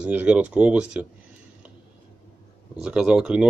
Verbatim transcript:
из Нижегородской области. Заказал клинок.